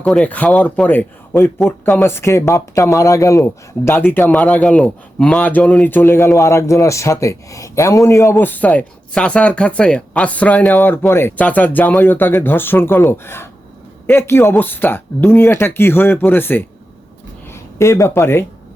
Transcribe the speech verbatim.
করে খাওয়ার পরে ওই পোটকা মাছ খেয়ে বাপটা মারা গেল, দাদিটা মারা গেল, মা জননী চলে গেল আর একজনের সাথে। এমনই অবস্থায় চাচার কাছে আশ্রয় নেওয়ার পরে চাচার জামাইও তাকে ধর্ষণ করলো। এ কি অবস্থা, দুনিয়াটা কি হয়ে পড়েছে। এ ব্যাপারে